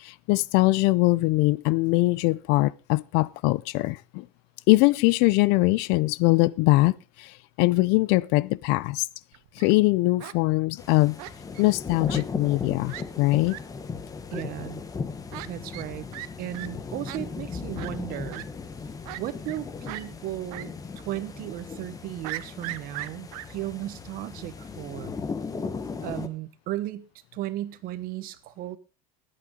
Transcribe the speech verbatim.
Nostalgia will remain a major part of pop culture. Even future generations will look back and reinterpret the past, creating new forms of nostalgic media, right? Yeah, that's right. And also, it makes me wonder, what will people twenty or thirty years from now feel nostalgic for? Um, early twenty twenties cult